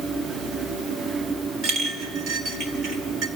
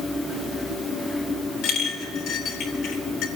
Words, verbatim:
(no speech)